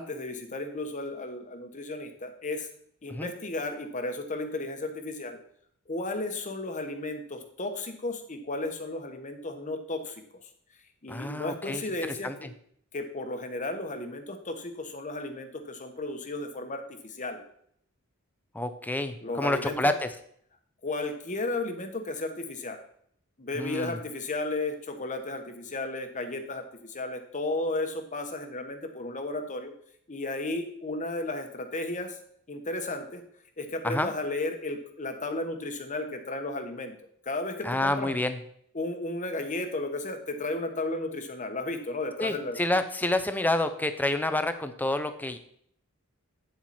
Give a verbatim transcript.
antes de visitar incluso al, al, al nutricionista, es investigar, uh-huh. y para eso está la inteligencia artificial, cuáles son los alimentos tóxicos y cuáles son los alimentos no tóxicos. Y ah, no es okay. coincidencia que por lo general los alimentos tóxicos son los alimentos que son producidos de forma artificial. Ok, los como los chocolates. Cualquier alimento que sea artificial. Bebidas mm. artificiales, chocolates artificiales, galletas artificiales, todo eso pasa generalmente por un laboratorio, y ahí una de las estrategias interesantes es que aprendas Ajá. a leer el, la tabla nutricional que traen los alimentos. Cada vez que te ah, muy bien. Un, una galleta o lo que sea, te trae una tabla nutricional. ¿La has visto, no? Detrás sí, de la... sí, la, sí las he mirado, que trae una barra con todo lo que